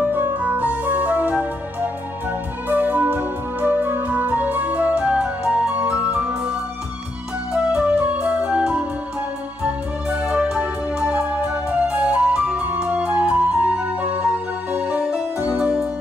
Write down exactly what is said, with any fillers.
(no speech)